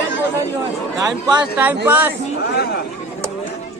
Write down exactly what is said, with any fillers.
time pass time pass